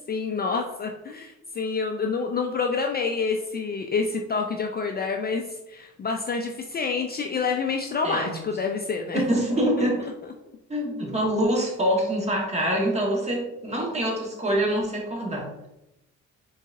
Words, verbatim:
Sim, nossa. Sim, eu não, não programei esse, esse toque de acordar, mas bastante eficiente e levemente É, traumático, deve ser, né? assim, uma luz forte na sua cara, então você não tem outra escolha a não ser acordar.